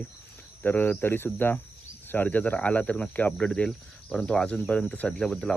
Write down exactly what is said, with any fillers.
तर तरीसुद्धा शारजा जर आला तर नक्की अपडेट देईल, परंतु अजूनपर्यंत सध्याबद्दल